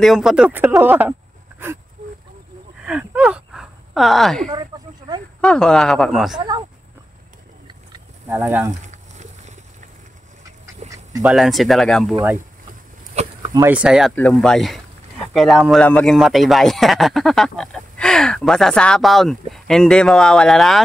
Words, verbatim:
Yung patuturuan. Oh, ay. Oh, mga kapaknos. Talagang balanse talaga ang buhay. May saya at lumbay. Kailangan mo lang maging matibay. Basta sa hapon, hindi mawawala ng